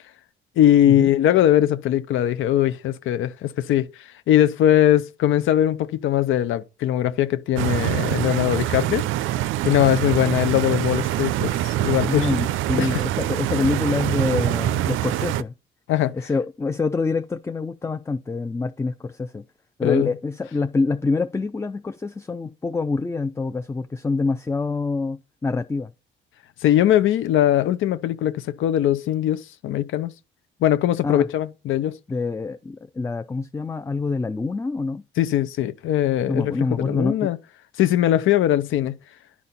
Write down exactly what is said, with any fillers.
Y Ujú. luego de ver esa película dije, uy, es que, es que sí. Y después comencé a ver un poquito más de la filmografía que tiene Leonardo DiCaprio. Y no, es muy buena. El Lobo de Wall Street es igual, uy. Uy, sí, esa, esa película es de, de Scorsese. Ajá. Ese, ese otro director que me gusta bastante, el Martin Scorsese. Pero Uh, eh, esa- las, pel- las primeras películas de Scorsese son un poco aburridas en todo caso, porque son demasiado narrativas. sí, yo me vi la última película que sacó de los indios americanos. Bueno, cómo se Ah, aprovechaban de ellos. de la, ¿cómo se llama? ¿Algo de la luna o no? Sí, sí, sí. eh, No El me, acu- no me reflejo de la acuerdo, ¿no? luna. Sí, sí, me la fui a ver al cine.